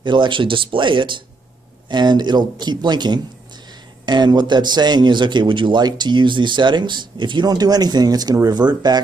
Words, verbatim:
it'll actually display it, and it'll keep blinking. And what that's saying is, okay, would you like to use these settings? If you don't do anything, it's going to revert back